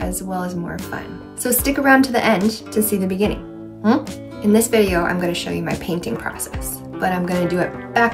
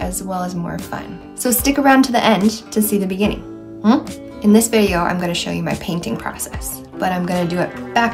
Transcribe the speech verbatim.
as well as more fun. So stick around to the end to see the beginning. Hmm? In this video, I'm going to show you my painting process, but I'm going to do it back